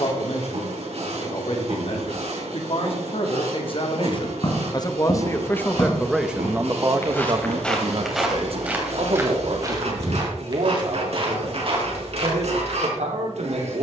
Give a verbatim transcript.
proclamation, helping humanity requires further examination, as it was the official declaration on the part of the government of the United States of the war between two war powers. That is, the power to make war